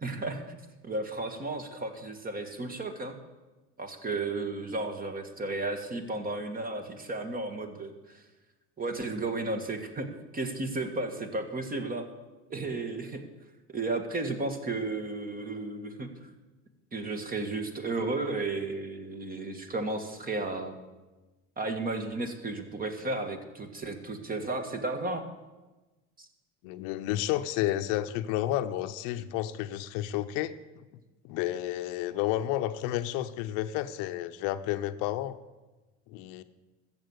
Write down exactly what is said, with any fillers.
Bah, franchement, je crois que je serais sous le choc, hein. Parce que, genre, je resterais assis pendant une heure à fixer un mur en mode de, What is going on? C'est, qu'est-ce qui se passe? C'est pas possible, hein. Et, et après, je pense que, que je serais juste heureux et je commencerai à, à imaginer ce que je pourrais faire avec toutes ces, toutes ces, cet argent. Le, le choc, c'est, c'est un truc normal. Moi aussi, je pense que je serais choqué. Mais normalement, la première chose que je vais faire, c'est je vais appeler mes parents.